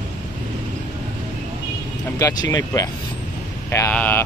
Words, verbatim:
I'm catching my breath. Kaya